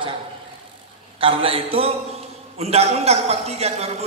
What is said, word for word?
Karena itu Undang-Undang empat puluh tiga dua ribu